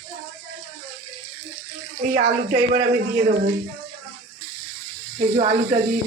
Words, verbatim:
এই আলুটা এবার আমি দিয়ে দেবো। এই যে আলুটা দিয়ে